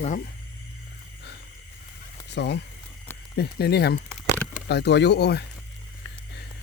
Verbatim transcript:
นะครับสองนี่ในนี่แฮมหลายตัวอยู่โอ้ย